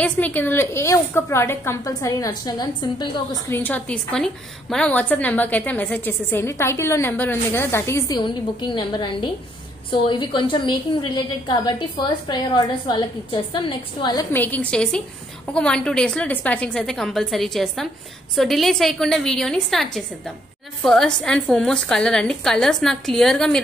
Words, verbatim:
Case మీకు ఇందులో ఏ ఒక్క ప్రోడక్ట్ కంపల్సరీ నచ్చినా కానీ సింపుల్ గా ఒక స్క్రీన్ షాట్ తీసుకొని మనం వాట్సాప్ నెంబర్ కి అయితే మెసేజ్ చేసేసేయండి. టైటిల్ లో నెంబర్ ఉంది కదా, that is the only booking number అండి. సో ఇవి కొంచెం మేకింగ్ రిలేటెడ్ కాబట్టి ఫస్ట్ ప్రయర్ ఆర్డర్స్ వాళ్ళకి ఇచ్చేస్తాం. నెక్స్ట్ వాళ్ళకి మేకింగ్ చేసి ఒక వన్ టూ డేస్ లో డిస్పాచింగ్స్ అయితే కంపల్సరీ చేస్తాం. సో డిలే చేయకుండా వీడియోని స్టార్ట్ చేసేద్దాం. ఫస్ట్ అండ్ ఫార్మోస్ట్ కలర్ అండి. కలర్స్ నాకు క్లియర్ గా మీరు